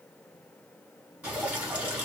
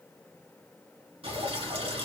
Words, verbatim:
(no speech)